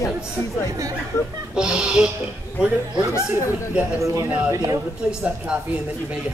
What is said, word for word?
Yeah, she's like, we're gonna we're gonna see if we can get everyone, uh, you know, replace that coffee, and then you may